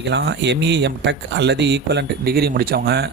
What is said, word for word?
ME MTech அல்லது equivalent degree முடித்தவங்க